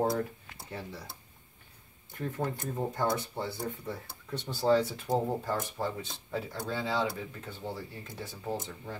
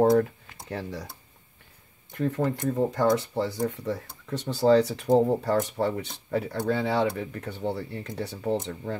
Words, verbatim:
board. Again, the three point three volt power supply is there for the Christmas lights. A twelve volt power supply, which I, I ran out of it because of all the incandescent bulbs. I ran